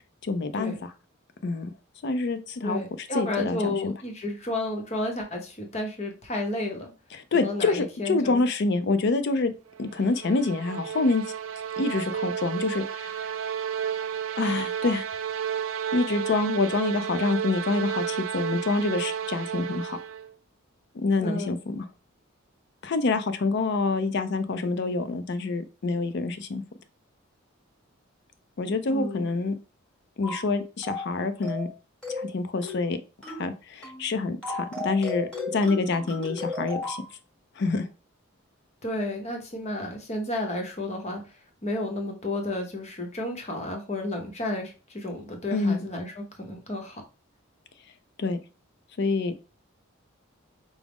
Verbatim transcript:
就没办法。嗯，算是自讨苦吃，自己得到教训吧。一直装装下去，但是太累了。对，就是就是装了十年。我觉得就是可能前面几年还好，后面一直是靠装，就是啊，对，一直装。我装一个好丈夫，你装一个好妻子，我们装这个家庭很好，那能幸福吗？嗯、看起来好成功哦，一家三口什么都有了，但是没有一个人是幸福的。我觉得最后可能。嗯你说小孩儿可能家庭破碎，他是很惨，但是在那个家庭里，小孩儿也不幸福。对，那起码现在来说的话，没有那么多的就是争吵啊或者冷战这种的，对孩子来说可能更好。嗯、对，所以